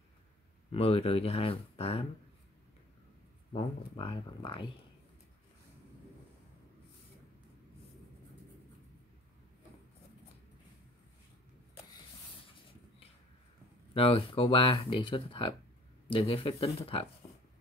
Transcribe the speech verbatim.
mười trừ cho hai bằng tám, bốn cộng ba bằng bảy. Rồi câu ba, điền số thích hợp, điền cái phép tính thích hợp.